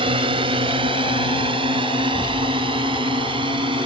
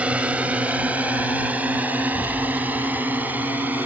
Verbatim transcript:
(no speech)